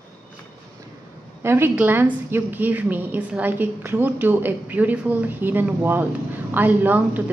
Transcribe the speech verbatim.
Every glance you give me is like a clue to a beautiful hidden world I long to